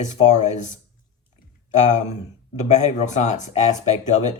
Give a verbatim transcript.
as far as um, the behavioral science aspect of it.